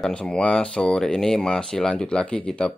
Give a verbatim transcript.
Kan semua sore ini masih lanjut lagi kita